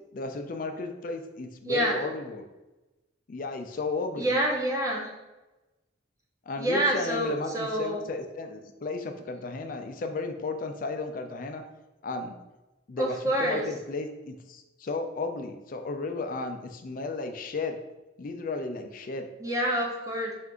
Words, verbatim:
The supermarket place it's very Yeah, horrible. Yeah, it's so ugly. yeah, yeah, And it's yeah. an So, emblematic cel- so ce- ce- place of Cartagena. It's a very important site on Cartagena, and the of Basurto course, marketplace it's so ugly, so horrible, and it smell like shit, literally like shit. yeah, of course.